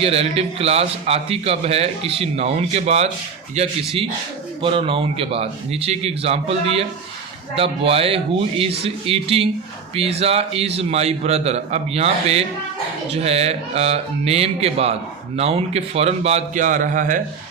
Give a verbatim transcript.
ये relative class आती कब है, किसी नाउन के बाद या किसी प्रोनाउन के बाद। नीचे की एग्जांपल दी है, the boy who is eating pizza is my brother. अब यहाँ पे जो है नेम के बाद, नाउन के फ़ौरन बाद क्या आ रहा है,